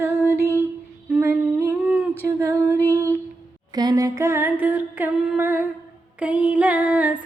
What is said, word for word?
గౌరీ మన్నించు గౌరీ కనకదుర్గమ్మ కైలాస